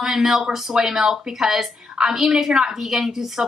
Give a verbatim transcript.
almond milk or soy milk, because um, even if you're not vegan, you can still